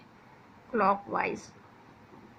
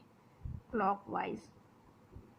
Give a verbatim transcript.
clockwise.